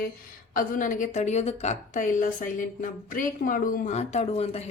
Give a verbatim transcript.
ಅದು ನನಗೆ ತಡೆಯೋದಕ್ಕಾಗ್ತಾ ಇಲ್ಲ. ಸೈಲೆಂಟ್ನ ಬ್ರೇಕ್ ಮಾಡು, ಮಾತಾಡು ಅಂತ